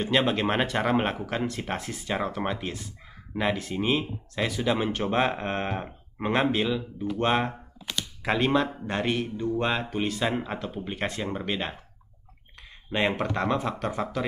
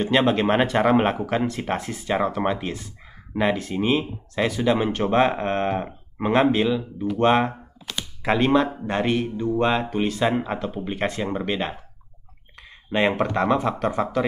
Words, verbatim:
Selanjutnya bagaimana cara melakukan sitasi secara otomatis. Nah, di sini saya sudah mencoba uh, mengambil dua kalimat dari dua tulisan atau publikasi yang berbeda. Nah, yang pertama faktor-faktor